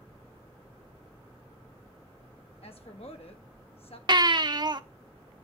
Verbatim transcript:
As for motive, some